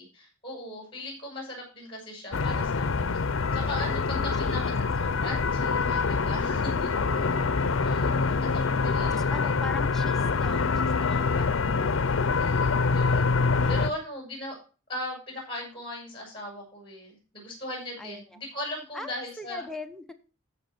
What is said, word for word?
Oo, feeling ko masarap din kasi siya para sa'kin. Tsaka ano pagka kailangan crunchy, oh, 'di ba? Oo, ano Tas ano, parang cheese 'no, cheese na mangga. Mm, yun. Pero ano gina ah, pinakain ko nga yun sa asawa ko, eh, nagustuhan niya Ayaw din. niya? Di ko alam kung Ah, dahil gusto niya sa din?